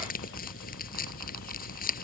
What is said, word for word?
(no speech)